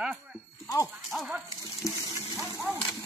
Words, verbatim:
เอาเอาเอาเอา